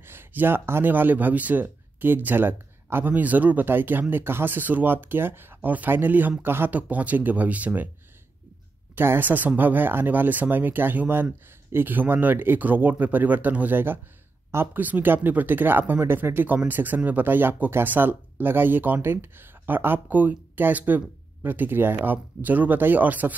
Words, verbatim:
या आने वाले भविष्य की एक झलक। आप हमें ज़रूर बताइए कि हमने कहाँ से शुरुआत किया और फाइनली हम कहाँ तक पहुँचेंगे भविष्य में। क्या ऐसा संभव है आने वाले समय में? क्या ह्यूमन एक ह्यूमनॉइड एक रोबोट में परिवर्तन हो जाएगा? आपकी इसमें क्या अपनी प्रतिक्रिया आप हमें डेफिनेटली कमेंट सेक्शन में बताइए। आपको कैसा लगा ये कंटेंट और आपको क्या इस पर प्रतिक्रिया है आप ज़रूर बताइए और सब्सक्राइब